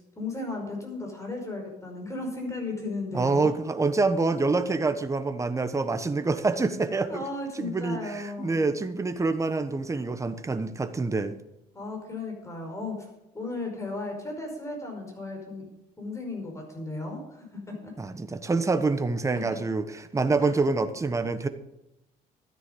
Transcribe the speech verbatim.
동생한테 좀 더 잘해줘야겠다는 그런 생각이 어, 드는데요. 그 언제 한번 연락해 가지고 한번 만나서 맛있는 거 사주세요. 아, 충분히, 진짜요. 네, 충분히 그럴 만한 동생인 것 같, 같- 같은데. 아, 그러니까요. 어, 오늘 대화의 최대 수혜자는 저의 동, 동생인 것 같은데요. 아, 진짜 천사분 동생 아주 만나본 적은 없지만은